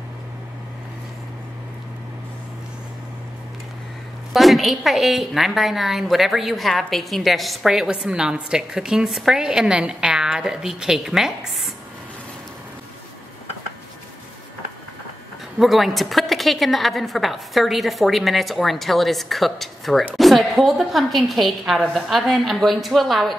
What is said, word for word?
About an eight by eight, nine by nine, whatever you have, baking dish, spray it with some nonstick cooking spray, and then add the cake mix. We're going to put the cake in the oven for about thirty to forty minutes or until it is cooked through. So I pulled the pumpkin cake out of the oven. I'm going to allow it